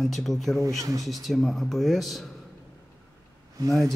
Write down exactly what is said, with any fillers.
Антиблокировочная система эй би эс на